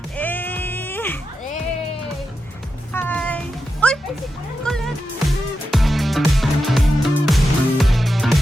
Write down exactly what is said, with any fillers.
Eh! Hey! Hi! Uy! Kulit!